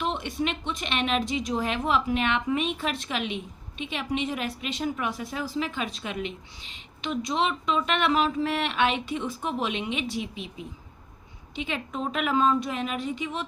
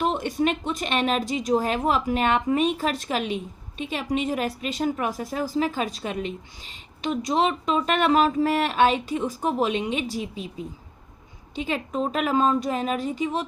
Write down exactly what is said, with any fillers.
तो इसने कुछ एनर्जी जो है वो अपने आप में ही खर्च कर ली, ठीक है, अपनी जो रेस्पिरेशन प्रोसेस है उसमें खर्च कर ली। तो जो टोटल अमाउंट में आई थी उसको बोलेंगे जीपीपी, ठीक है। टोटल अमाउंट जो एनर्जी थी वो